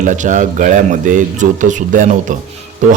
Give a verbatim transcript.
च्या गळ्यामध्ये जोत सुद्धा नव्हतं. तो